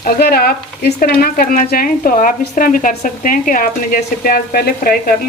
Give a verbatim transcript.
अगर आप इस तरह ना करना चाहें तो आप इस तरह भी कर सकते हैं कि आपने जैसे प्याज पहले फ्राई कर